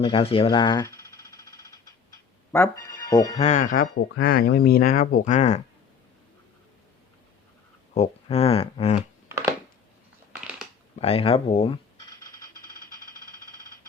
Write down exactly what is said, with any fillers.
ในการเสียเวลาปั๊บหกห้าครับหกห้ายังไม่มีนะครับหกห้าหกห้าอ่ะไปครับผม